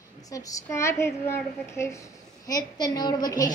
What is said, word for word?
Subscribe, hit the notification, hit the notification.